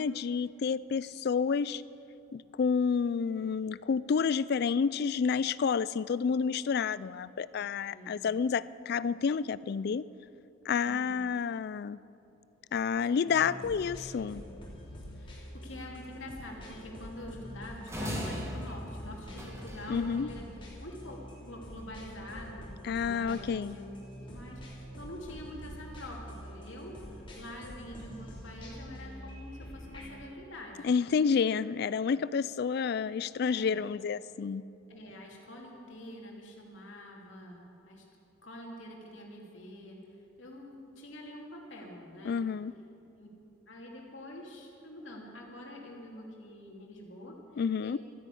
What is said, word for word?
de ter pessoas com culturas diferentes na escola, assim, todo mundo misturado. A, a, os alunos acabam tendo que aprender a, a lidar com isso. O que é muito engraçado, porque quando eu estudava, eu estudava mais no norte, norte de Portugal, uhum. é muito pouco globalizado. Ah, ok. Mas então não tinha muito essa troca. Eu, lá eu vinha de outro país, eu era como se eu fosse uma celebridade. Entendi. Era a única pessoa estrangeira, vamos dizer assim. É, a escola inteira me chamava, a escola inteira queria me ver. Eu tinha ali um papel, né? Uhum. Aí depois fui mudando. Agora eu vivo aqui em Lisboa. Uhum.